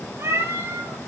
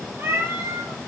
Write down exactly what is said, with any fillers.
(no speech)